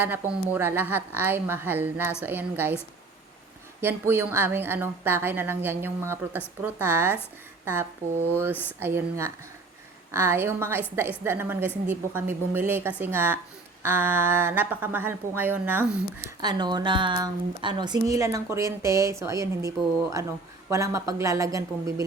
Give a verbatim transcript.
na pong mura, lahat ay mahal na. So ayan guys, yan po yung aming ano, takay na lang yan, yung mga prutas-prutas. Tapos ayun nga, uh, yung mga isda-isda naman guys, hindi po kami bumili kasi nga Uh, napakamahal po ngayon ng ano ng ano singilan ng kuryente. So ayun, hindi po ano, walang mapaglalagyan pong bibili.